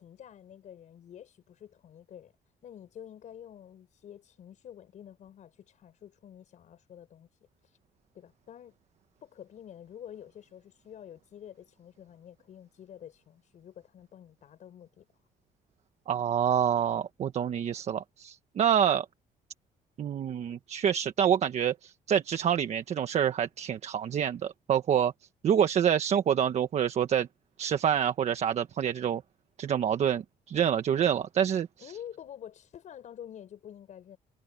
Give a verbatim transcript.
评价的那个人也许不是同一个人，那你就应该用一些情绪稳定的方法去阐述出你想要说的东西，对吧？当然不可避免的，如果有些时候是需要有激烈的情绪的话，你也可以用激烈的情绪，如果它能帮你达到目的的话。哦，我懂你意思了。那嗯，确实，但我感觉在职场里面这种事儿还挺常见的，包括如果是在生活当中，或者说在吃饭啊或者啥的碰见这种这种矛盾，认了就认了。但是嗯，不不不，吃饭当中你也就不应该认。